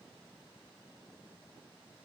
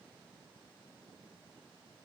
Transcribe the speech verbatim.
(no speech)